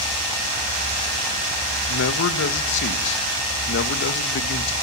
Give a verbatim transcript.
Never does it cease. Never does it begin to